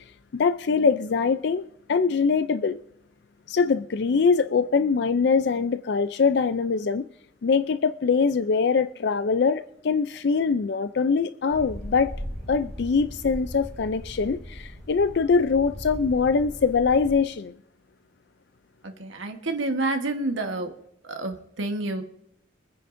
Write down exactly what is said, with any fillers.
that feel exciting and relatable. So the Greece open-mindedness and cultural dynamism make it a place where a traveler can feel not only awe but a deep sense of connection, you know, to the roots of modern civilization. Okay, I can imagine the uh, thing you